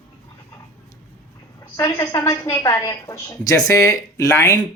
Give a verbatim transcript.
Sorry sir, समझ नहीं पा रहे क्वेश्चन। जैसे लाइन